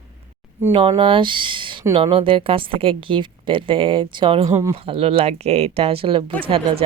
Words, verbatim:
ননাস ননদের কাছ থেকে গিফট পেতে চরম ভালো লাগে, এটা আসলে বোঝানো যায়